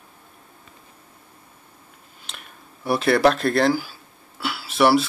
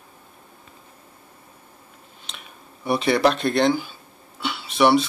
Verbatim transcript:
Okay, back again. So I'm just